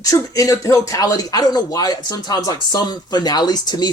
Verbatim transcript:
true in totality, I don't know why sometimes like some finales to me